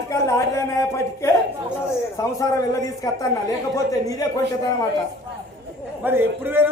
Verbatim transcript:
ఆడదానప్పటికే సంసారం వెళ్ళ తీసుకొస్తాను లేకపోతే నీదే కొంచెం అన్నమాట మరి ఎప్పుడు